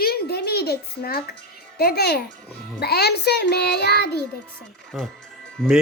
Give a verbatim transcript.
Büyüğüm demeyeceksin Hak. Dede. Emse meya diyeceksin. Ha.